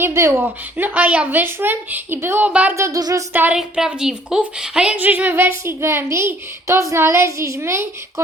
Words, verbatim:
nie było. No a ja wyszłem i było bardzo dużo starych prawdziwków, a jak żeśmy weszli głębiej, to znaleźliśmy